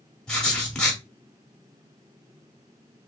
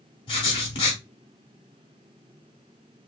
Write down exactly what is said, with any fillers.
(no speech)